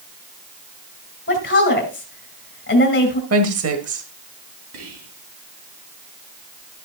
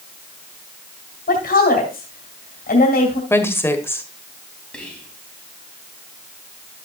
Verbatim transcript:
What colors? And then they... twenty-six. D.